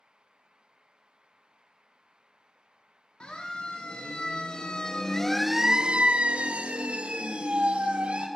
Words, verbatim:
(no speech)